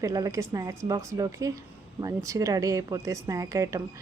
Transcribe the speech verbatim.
పిల్లలకి స్నాక్స్ బాక్స్లోకి మంచిగా రెడీ అయిపోతాయి స్నాక్ ఐటమ్.